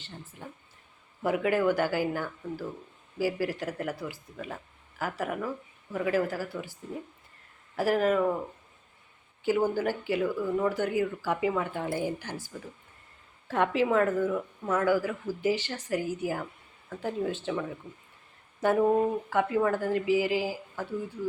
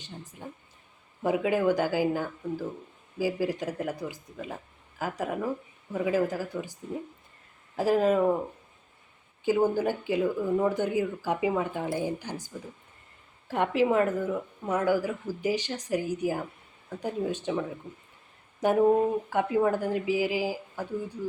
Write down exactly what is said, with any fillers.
ಅನಿಸಲ್ಲ. ಹೊರಗಡೆ ಹೋದಾಗ ಇನ್ನು ಒಂದು ಬೇರೆ ಬೇರೆ ಥರದ್ದೆಲ್ಲ ತೋರಿಸ್ತೀವಲ್ಲ, ಆ ಥರನೂ ಹೊರಗಡೆ ಹೋದಾಗ ತೋರಿಸ್ತೀನಿ. ಆದರೆ ನಾನು ಕೆಲವೊಂದನ್ನು ಕೆಲವು ನೋಡಿದವ್ರಿಗೆ ಇವರು ಕಾಪಿ ಮಾಡ್ತಾಳೆ ಅಂತ ಅನಿಸ್ಬೋದು. ಕಾಪಿ ಮಾಡಿದ್ರು ಮಾಡೋದ್ರ ಉದ್ದೇಶ ಸರಿ ಇದೆಯಾ ಅಂತ ನೀವು ಯೋಚನೆ ಮಾಡಬೇಕು. ನಾನು ಕಾಪಿ ಮಾಡೋದಂದರೆ ಬೇರೆ ಅದು ಇದು